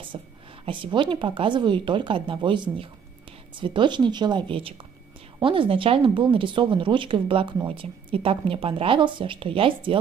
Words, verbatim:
а сегодня показываю только одного из них. Цветочный человечек. Он изначально был нарисован ручкой в блокноте, и так мне понравился, что я сделала